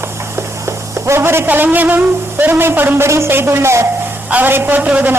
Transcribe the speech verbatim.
ஒவ்வொரு கலைஞனும் பெருமைப்படும்படி செய்துள்ள அவரை போற்றுவது